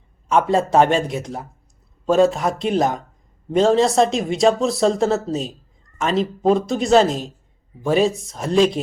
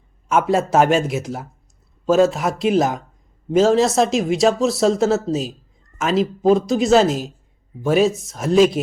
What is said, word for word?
आपल्या ताब्यात घेतला. परत हा किल्ला मिळवण्यासाठी विजापूर सल्तनतने आणि पोर्तुगीजाने बरेच हल्ले केले.